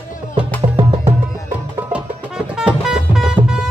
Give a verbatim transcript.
(no speech)